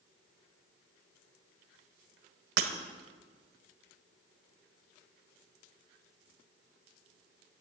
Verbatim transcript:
(no speech)